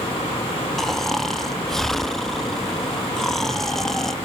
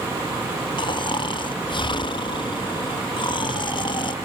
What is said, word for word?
(no speech)